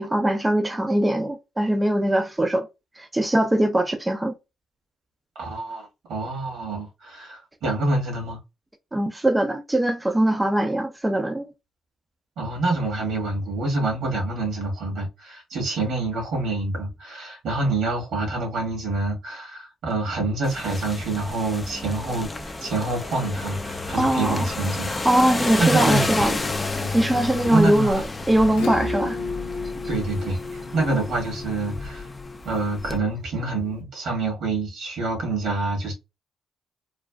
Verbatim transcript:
滑板稍微长一点，但是没有那个扶手，就需要自己保持平衡。哦哦，两个轮子的吗？嗯，四个的，就跟普通的滑板一样，四个轮。哦，那种我还没玩过，我只玩过两个轮子的滑板，就前面一个，后面一个。然后你要滑它的话，你只能，呃，横着踩上去，然后前后前后晃它，它就可以往前走。哦，我知道，我知道，你说的是那种游龙游龙板是吧？对对对，那个的话就是，呃，可能平衡上面会需要更加就是。